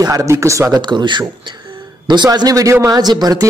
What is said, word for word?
हार्दिक स्वागत करूं छुं। दोस्तों, આજની વિડીયોમાં જે ભરતી